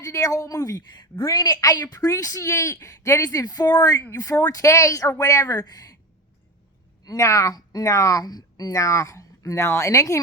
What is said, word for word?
that whole movie. Granted, I appreciate that it's in four K or whatever. Nah, nah, nah, nah. And then came